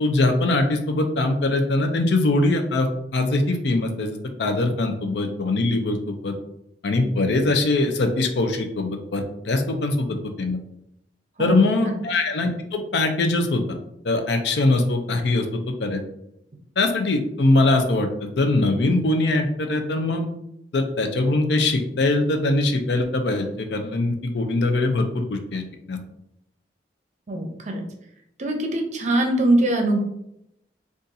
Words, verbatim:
तो ज्या पण आर्टिस्टसोबत काम करायचा ना, त्यांची जोडी आ आजही फेमस आहे. जसं कादर खानसोबत, जॉनी लिव्हरसोबत आणि बरेच असे सतीश कौशिकसोबत, बऱ्याच लोकांसोबत तो फेमस. तर हो, मग काय आहे ना, की तो पॅकेजच होता. तर ॲक्शन असो, काही असो तो करायचा. त्यासाठी मला असं वाटतं, जर नवीन कोणी ॲक्टर आहे, तर मग जर त्याच्याकडून काही शिकता येईल, तर त्यांनी शिकायला पाहिजे. कारण की गोविंदाकडे भरपूर गोष्टी आहेत शिकण्यासाठी. हो, खरंच. तुम्ही किती छान तुमचे अनुभव